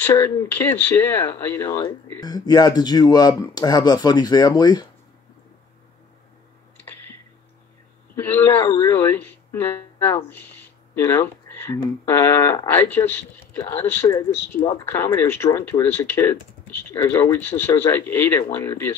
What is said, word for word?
certain kids, yeah, you know. Yeah, did you um, have a funny family? Not really, no. You know, mm-hmm. uh, I just, honestly, I just loved comedy. I was drawn to it as a kid. I was always, since I was like eight, I wanted to be a